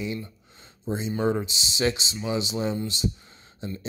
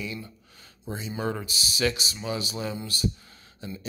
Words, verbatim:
where he murdered six Muslims, an